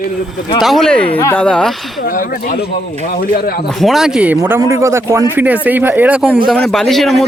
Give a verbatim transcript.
তাহলে দাদা ঘোড়া কি মোটামুটি কথা কনফিডেন্স এই এরকম তার মানে বালিশের মধ্যে